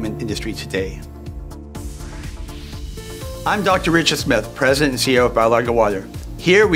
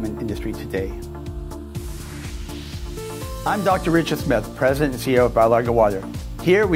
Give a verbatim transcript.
industry today. I'm Doctor Richard Smith, President and C E O of BioLargo Water. Here we